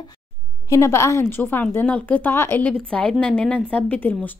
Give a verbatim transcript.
هنا بقى هنشوف عندنا القطعة اللي بتساعدنا اننا نثبت المستطيل